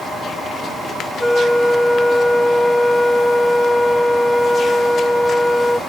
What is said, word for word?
(no speech)